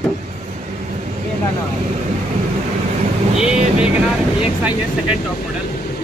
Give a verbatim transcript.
ये देखना, ये एक्स आई है सेकंड टॉप मॉडल।